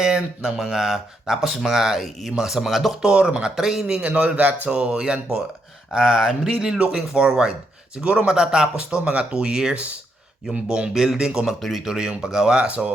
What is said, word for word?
ng mga, tapos mga, yung mga sa mga doktor, mga training and all that. So, yan po. Uh, I'm really looking forward. Siguro matatapos to mga two years yung buong building kung magtuloy-tuloy yung paggawa. So,